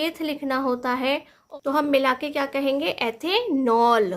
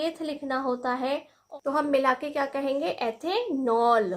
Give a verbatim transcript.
एथ लिखना होता है तो हम मिला के क्या कहेंगे, एथेनॉल।